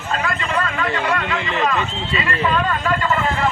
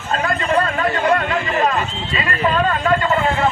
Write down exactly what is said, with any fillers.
பேச்சு முச்சு